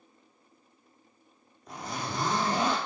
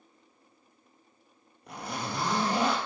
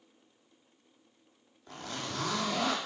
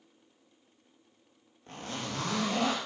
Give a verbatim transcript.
(no speech)